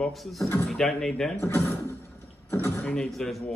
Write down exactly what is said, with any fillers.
boxes. You don't need them. Who needs those walls?